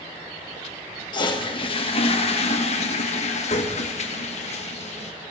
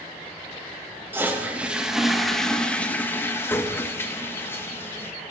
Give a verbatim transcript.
(no speech)